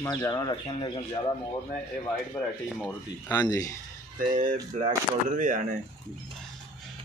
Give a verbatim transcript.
मैं जानवर रखे लेकिन ज़्यादा मोर ने ये वाइट वैरायटी मोर थी। हाँ जी, ते ब्लैक शोल्डर भी है ने।